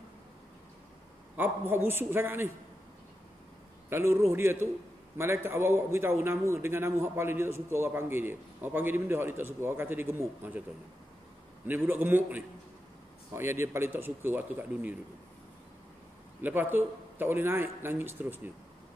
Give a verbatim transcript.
Apa busuk sangat ni? Lalu roh dia tu, malaikat awak-awak beritahu nama dengan nama hak paling dia tak suka orang panggil dia. Orang panggil dia benda hak dia tak suka. Orang kata dia gemuk macam tu. Ni budak gemuk ni. Hak yang dia paling tak suka waktu kat dunia dulu. Lepas tu tak boleh naik langit seterusnya.